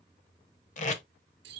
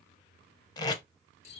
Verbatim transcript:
(no speech)